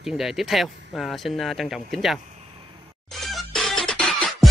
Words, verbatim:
chuyên đề tiếp theo. À, xin trân trọng kính chào.